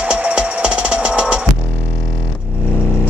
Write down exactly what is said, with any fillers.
(no speech)